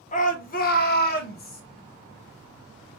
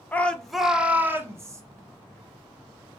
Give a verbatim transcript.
Advance!